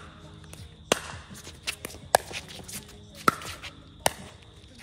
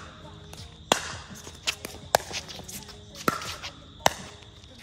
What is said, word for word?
(no speech)